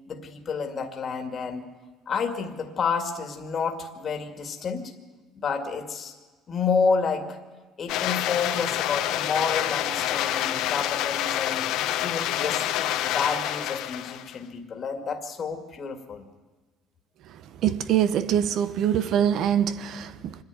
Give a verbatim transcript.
the people in that land. And I think the past is not very distant, but it's more like it informs us about the moral understanding, the governance, and even the aesthetic values of the Egyptian people. And that's so beautiful. It is, it is so beautiful. And